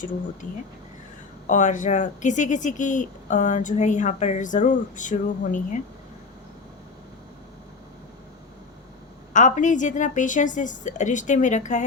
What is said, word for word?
शुरू होती है और किसी किसी की जो है यहाँ पर ज़रूर शुरू होनी है। आपने जितना पेशेंस इस रिश्ते में रखा है